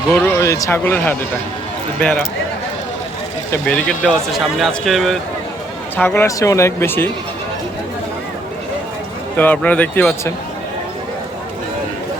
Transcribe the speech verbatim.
গরু এই ছাগলের হাট, এটা বেড়া একটা ব্যারিকেড দেওয়া আছে সামনে। আজকে ছাগল আসছে অনেক বেশি, তো আপনারা দেখতেই পাচ্ছেন।